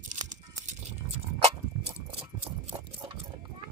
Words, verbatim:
(no speech)